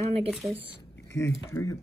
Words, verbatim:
I want to get this. Okay, hurry up.